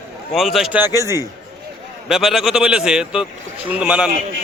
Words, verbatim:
পঞ্চাশ টাকা কেজি। ব্যাপারটা কত বলেছে তো সুন্দর মানান